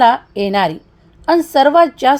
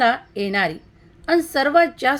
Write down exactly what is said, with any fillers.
बघता येणारी आणि सर्वात जास्त